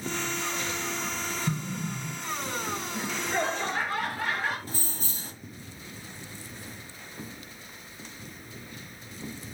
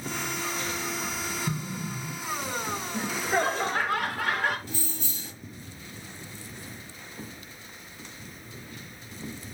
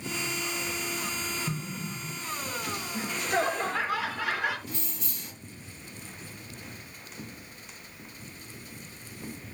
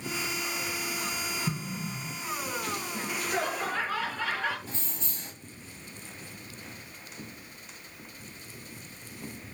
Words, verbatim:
(no speech)